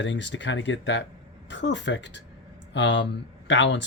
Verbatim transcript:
settings to kind of get that perfect um, balance